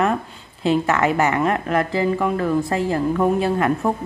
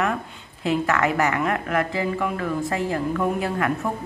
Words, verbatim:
Hiện tại bạn là trên con đường xây dựng hôn nhân hạnh phúc